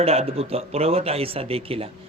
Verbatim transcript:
अद्भुत पुरवत आईसा देखील